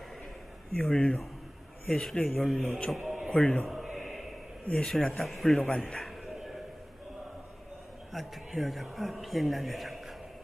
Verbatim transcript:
욜로, 예술의 욜로, 즉 골로, 예술 갖다 골로 간다. 아트 피어 작가, 비엔날레 작가.